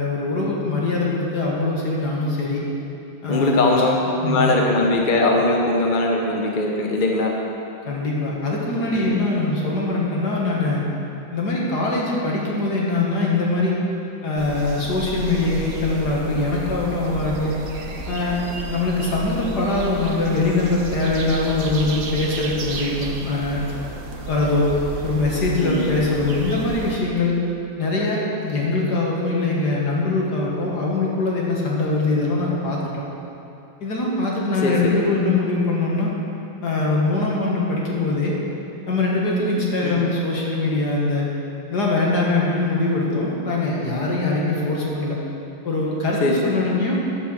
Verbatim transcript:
ஒரு உறவுக்கு மரியாதை குடுத்து அவங்களும் சரி, நானும் சரி. ஆ உங்களுக்கு அவங்க உங்க மேல இருக்க நம்பிக்கை, அவங்களுக்கு உங்க மேல இருக்க நம்பிக்கை இருக்கு இல்லைங்களா? கண்டிப்பா. அதுக்கு முன்னாடி இன்னும் சொல்ல மறந்துட்டேன்னா, நானு இந்த மாரி காலேஜ் படிக்கும்போது என்ன ஆகுதுன்னா, இந்த மாரி அ சோசியல் மீடியா இணையதளங்களாகட்டும், எனக்காகட்டும் ஆகட்டும், அ நம்மளுக்கு சம்மந்தம் படாதவங்க வெளிநபர் தேவையில்லாம ஒரு பேசுறது, ஒரு அ வரதோ, ஒரு மெசேஜ்ல பேசுறதோ, இந்த மாரி விஷயங்கள் நெறைய எங்களுக்காகட்டும், இல்ல எங்க நண்பர்களுக்காகட்டும், அவங்களுக்குள்ளது என்ன சண்டை வருது இதெல்லாம் நாங்க பார்த்துட்டோம். இதெல்லாம் பார்த்துட்டு நாங்க சரி, ரெண்டு சரி. பேருக்குள்ள என்ன முடிவு பண்ணோம்னா, அ மூணாம் ஆண்டு படிக்கும்போதே, நம்ம ரெண்டு பேத்துக்கும் Instagram, ம். சோசியல் மீடியா இந்த இதெல்லாம் வேண்டாமே அப்படின்னு முடிவெடுத்தோம். நாங்க யாரும் யாரையுமே ஃபோர்ஸ் பண்ணல. ஒரு கருத்து சரி, சரி. சொல்லணும்னயும்